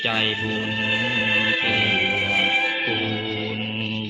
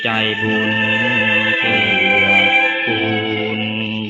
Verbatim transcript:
ใจบุญเกื้อกูล